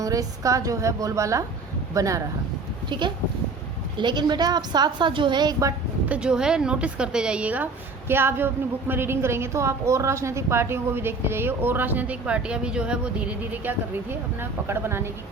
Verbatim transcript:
कांग्रेस का जो है बोलबाला बना रहा, ठीक है। लेकिन बेटा आप साथ साथ जो है एक बात जो है नोटिस करते जाइएगा कि आप जब अपनी बुक में रीडिंग करेंगे तो आप और राजनीतिक पार्टियों को भी देखते जाइए। और राजनीतिक पार्टियां भी जो है वो धीरे धीरे क्या कर रही थी, अपना पकड़ बनाने की